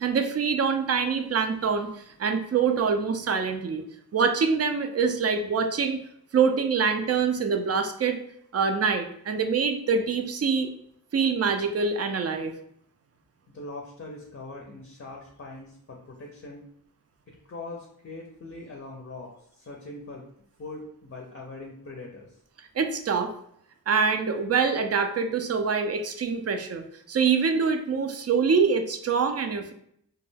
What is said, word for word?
and they feed on tiny plankton and float almost silently. Watching them is like watching floating lanterns in the basket uh, night, and they made the deep sea feel magical and alive. The lobster is covered in sharp spines for protection. It crawls carefully along rocks, searching for food while avoiding predators. It's tough and well adapted to survive extreme pressure. So even though it moves slowly, it's strong and effective.